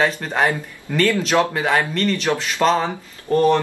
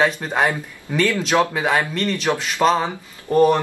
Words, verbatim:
vielleicht mit einem Nebenjob, mit einem Minijob sparen und